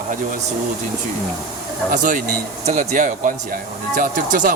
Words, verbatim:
它就会输入进去。嗯，啊，所以你这个只要有关起来，你只要就就算